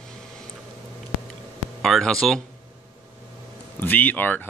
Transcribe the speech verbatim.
Art Hustle, The Art Hustle.